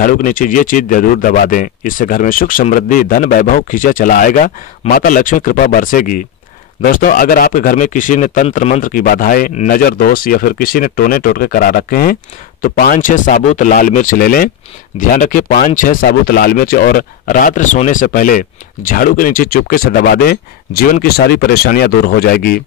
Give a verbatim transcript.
घरों के नीचे ये चीज जरूर दबा दें। इससे घर में सुख समृद्धि धन वैभव खींचा चला आएगा, माता लक्ष्मी कृपा बरसेगी। दोस्तों, अगर आपके घर में किसी ने तंत्र मंत्र की बाधाएं, नजर दोष या फिर किसी ने टोने टोटके करा रखे हैं तो पाँच छः साबुत लाल मिर्च ले लें। ध्यान रखिए, पाँच छः साबुत लाल मिर्च और रात्र सोने से पहले झाड़ू के नीचे चुपके से दबा दें। जीवन की सारी परेशानियां दूर हो जाएगी।